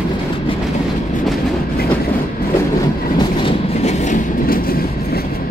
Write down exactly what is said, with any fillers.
(no speech)